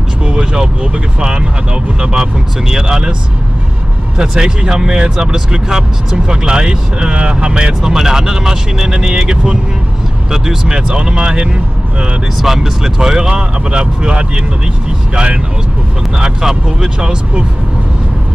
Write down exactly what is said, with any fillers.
Spur ist auch Probe gefahren, hat auch wunderbar funktioniert alles. Tatsächlich haben wir jetzt aber das Glück gehabt, zum Vergleich äh, haben wir jetzt nochmal eine andere Maschine in der Nähe gefunden. Da düsen wir jetzt auch nochmal hin. Äh, die ist zwar ein bisschen teurer, aber dafür hat die einen richtig geilen Auspuff. Ein Akrapovic Auspuff.